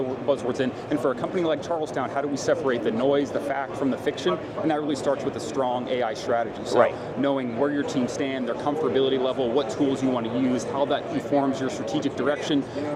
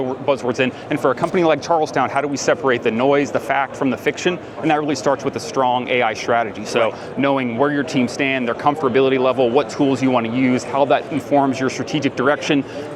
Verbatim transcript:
buzzwords in. And for a company like Charlestown, how do we separate the noise, the fact from the fiction? And that really starts with a strong A I strategy. So right. knowing where your team stand, their comfortability level, what tools you want to use, how that informs your strategic direction.